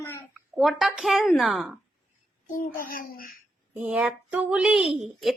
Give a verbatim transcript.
কটা খেলনা? তিনটে খেলনা। এতগুলি?